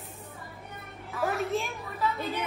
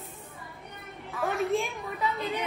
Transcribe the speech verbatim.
और ये मोटा मेरे